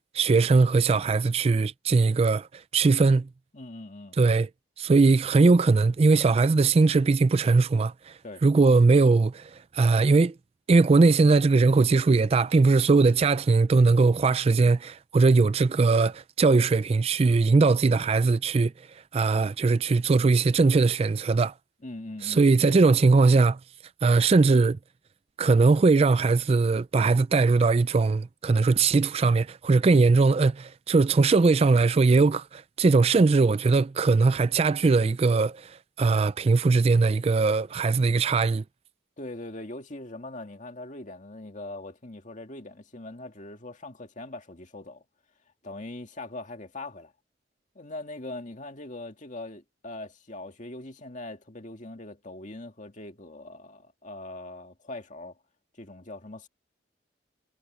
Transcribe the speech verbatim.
学生和小孩子去进一个区分。嗯嗯嗯，对，所以很有可能，因为小孩子的心智毕竟不成熟嘛，对，如果没有，呃，因为因为国内现在这个人口基数也大，并不是所有的家庭都能够花时间或者有这个教育水平去引导自己的孩子去，啊、就是去做出一些正确的选择的。嗯嗯嗯，所以在这种情况下，呃，甚至可能会让孩子把孩子带入到一种可能说歧途上面，或者更严重的，呃，就是从社会上来说，也有可这种，甚至我觉得可能还加剧了一个呃贫富之间的一个孩子的一个差异。对对对，尤其是什么呢？你看他瑞典的那个，我听你说这瑞典的新闻，他只是说上课前把手机收走，等于下课还给发回来。那那个，你看这个这个呃，小学，尤其现在特别流行这个抖音和这个呃快手这种叫什么